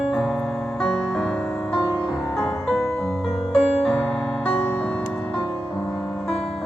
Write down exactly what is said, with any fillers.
(no speech)